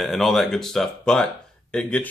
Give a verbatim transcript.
and all that good stuff, but it gets